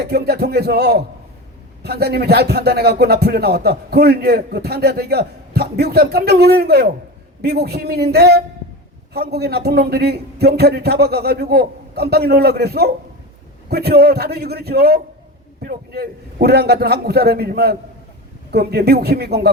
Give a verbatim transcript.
경찰 통해서 판사님이 잘 판단해갖고 나 풀려 나왔다. 그걸 이제 그 탄대한테 이게 미국 사람 깜짝 놀라는 거예요. 미국 시민인데 한국의 나쁜 놈들이 경찰이 잡아가가지고 깜빡이 놀라 그랬어? 그렇죠. 다르지 그렇죠. 비록 이제 우리랑 같은 한국 사람이지만 그 이제 미국 시민권